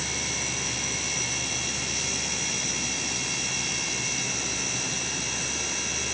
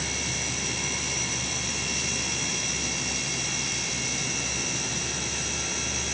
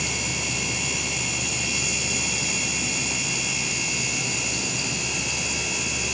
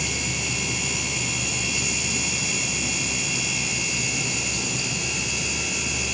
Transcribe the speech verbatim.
(no speech)